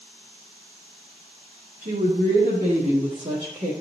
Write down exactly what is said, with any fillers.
She would rear the baby with such care.